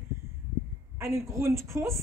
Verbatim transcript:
einen Grundkurs